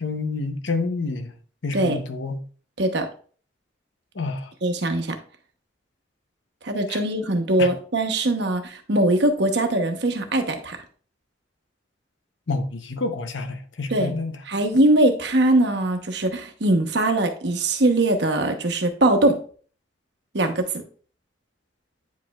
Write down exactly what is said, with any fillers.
争议争议为什么很对，多？对的。啊。你想一想，它的争议很多，但是呢，某一个国家的人非常爱戴它。某一个国家的人非常爱对，戴它。还因为它呢，就是引发了一系列的，就是暴动，两个字。